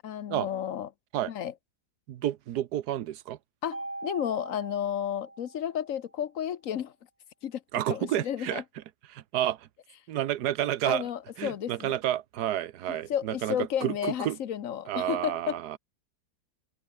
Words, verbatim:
ああ、の、はい。はい。ど、どこファンですか？あ、でも、あの、どちらかというと、高校野球の方が好きだったあ、かもここへ しれない。あ、な、な、なかなか、あの、そうです。なかなか、はい、はい。一生、なかな一生懸かくる、く、くる、命走るの。あ